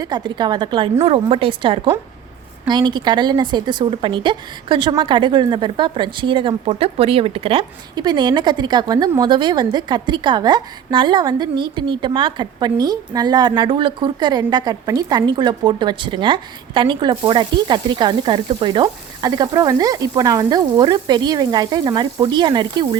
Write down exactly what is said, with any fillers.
கத்திரிக்காய் வதக்கலாம், இன்னும் ரொம்ப டேஸ்ட்டாக இருக்கும். நான் இன்றைக்கி கடலெண்ணெய் சேர்த்து சூடு பண்ணிவிட்டு கொஞ்சமாக கடுகு உளுந்த பருப்பு அப்புறம் சீரகம் போட்டு பொரிய விட்டுக்கிறேன். இப்போ இந்த எண்ணெய் கத்திரிக்காய்க்கு வந்து மொதவே வந்து கத்திரிக்காவை நல்லா வந்து நீட்டு நீட்டமாக கட் பண்ணி நல்லா நடுவில் குறுக்க ரெண்டாக கட் பண்ணி தண்ணிக்குள்ளே போட்டு வச்சுருங்க. தண்ணிக்குள்ளே போடாட்டி கத்திரிக்காய் வந்து கருத்து போயிடும். அதுக்கப்புறம் வந்து இப்போ நான் வந்து ஒரு பெரிய வெங்காயத்தை இந்த மாதிரி பொடியாக நறுக்கி